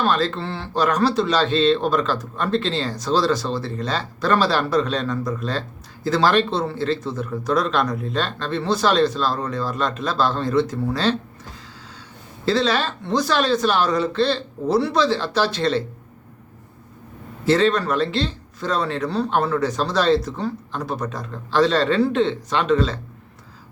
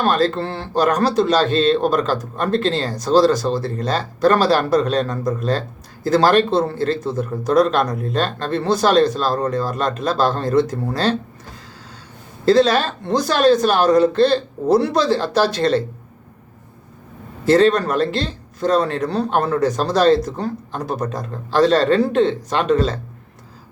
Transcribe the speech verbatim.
அஸ்ஸலாமு அலைக்கும் வரஹ்மத்துல்லாஹி வபரகாத்துஹு. அன்பிக்கினிய சகோதர சகோதரிகளே, பிரமத அன்பர்களே, நண்பர்களே, இது மறைக்கூறும் இறை தூதர்கள் தொடர் காணொலியில் நபி மூசா அலைஹிஸ்ஸலாம் அவர்களுடைய வரலாற்றில் பாகம் இருபத்தி மூணு. இதில் மூசா அலைஹிஸ்ஸலாம் அவர்களுக்கு ஒன்பது அத்தாட்சிகளை இறைவன் வழங்கி ஃபிரௌனிடமும் அவனுடைய சமுதாயத்துக்கும் அனுப்பப்பட்டார்கள். அதில் ரெண்டு சான்றுகளை